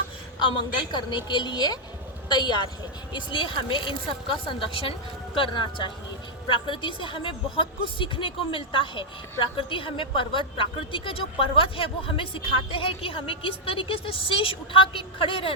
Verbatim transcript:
अमंगल करने के लिए तैयार है। इसलिए हमें इन सब का संरक्षण करना चाहिए। प्रकृति से हमें बहुत कुछ सीखने को मिलता है। प्रकृति हमें पर्वत प्रकृति का जो पर्वत है वो हमें सिखाते हैं कि हमें किस तरीके से शीश उठा के खड़े रहना